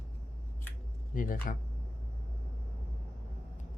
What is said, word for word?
นี่นะครับ